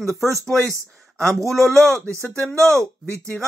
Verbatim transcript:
in the first place. Amru lo lo, they said to him no.